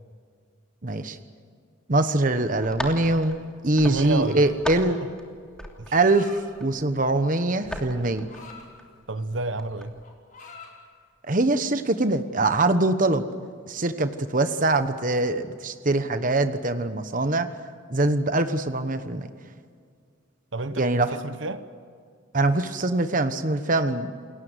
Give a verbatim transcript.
ماشي. مصر للألومنيوم اي جي اي ال ألف وسبعمية في المية. طب ازاي عملوا ايه؟ هي الشركة كده عرض وطلب، الشركة بتتوسع، بت... بتشتري حاجات، بتعمل مصانع، زادت ب ألف وسبعمية في المية. طب انت يعني لو مستثمر فيها؟ انا ما كنتش مستثمر فيها، مستثمر فيها من